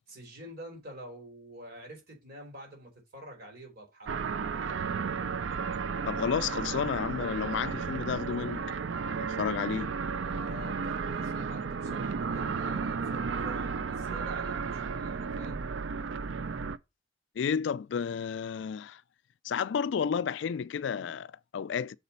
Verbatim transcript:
السجين ده انت لو عرفت تنام بعد ما تتفرج عليه يبقى بحق. طب خلاص خلصانه يا عم، لو معاك الفيلم ده اخده منك اتفرج عليه. ايه طب آه، ساعات برضو والله بحن كده اوقات